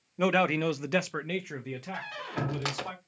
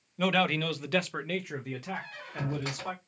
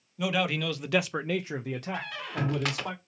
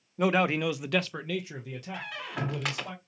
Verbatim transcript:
No doubt he knows the desperate nature of the attack, and would inspect